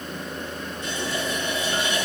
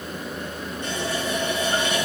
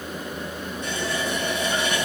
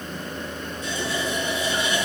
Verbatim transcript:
(no speech)